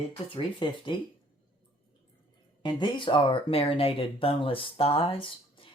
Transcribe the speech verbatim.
it to three fifty. And these are marinated boneless thighs.